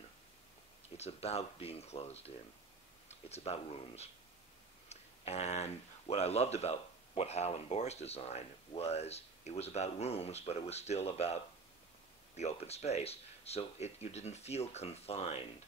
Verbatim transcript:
It's about being closed in. It's about rooms. And what I loved about what Hal and Boris designed was it was about rooms, but it was still about the open space. So it, you didn't feel confined.